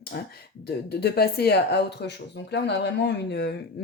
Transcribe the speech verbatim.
hein, de de de passer à à autre chose. Donc là, on a vraiment une, heu, une